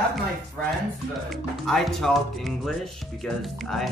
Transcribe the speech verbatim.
I have my friends, but I talk English because I